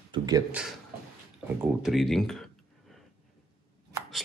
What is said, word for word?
to get a good reading.